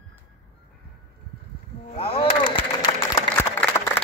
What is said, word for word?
Bravo.